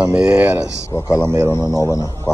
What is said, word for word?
Lameras, colocar a lameirona nova na